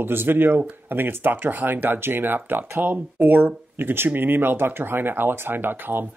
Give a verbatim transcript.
this video. I think it's d r hein dot jane app dot com, or you can shoot me an email, d r hein at alex hein dot com.